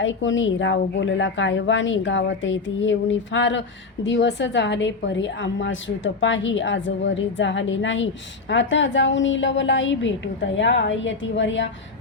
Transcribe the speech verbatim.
ऐकोनी राव बोलला काय वाणी, गावात येथे येऊनी फार दिवस झाले, परी आम्हा श्रुत पाही आजवरी झाले नाही. आता जाऊनी लवलाई भेटू तया यतीवर्या,